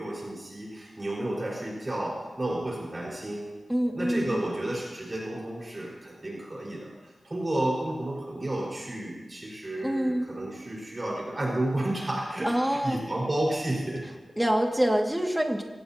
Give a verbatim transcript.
我信息，你有没有在睡觉，那我会很担心。嗯，那这个我觉得是直接沟通是肯定可以的。通过共同的朋友去，其实可嗯。能是需要这个暗中观察，以哦。防包庇。了解了，就是说你